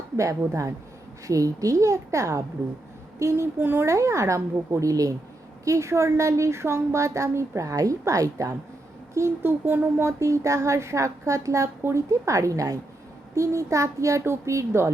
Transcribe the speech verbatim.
ব্যবধান, সেইটিই একটা আব্রু। তিনি পুনরায় আরম্ভ করিলেন, কেশরলালের সংবাদ আমি প্রায়ই পাইতাম, কিন্তু কোনো মতেই তাহার সাক্ষাৎ লাভ করিতে পারি নাই। তিনি তাঁতিয়া টোপির দল